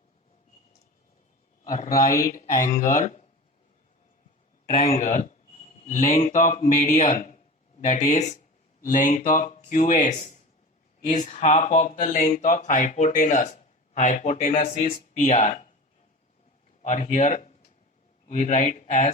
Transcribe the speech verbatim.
right angle triangle, length of median, that is length of Q S, is half of the length of hypotenuse. Hypotenuse is P R, or here we write as